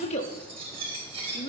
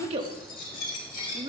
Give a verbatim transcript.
Thank you.